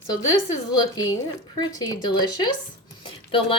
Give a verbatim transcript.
So this is looking pretty delicious. The